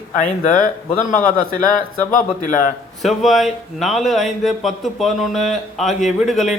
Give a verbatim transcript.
ஐந்து புதன் மகாதசையில் செவ்வாய் புத்தியில் செவ்வாய் நாலு ஐந்து பத்து பதினொன்று ஆகிய வீடுகளின்